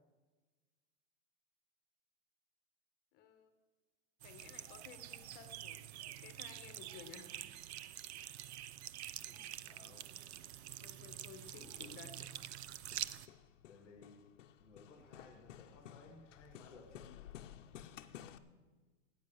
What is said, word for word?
Ờ, cái nghĩa này có thêm sân của cái khai nghe đủ nhiều nhỉ? Thôi thôi chị chịu đấy.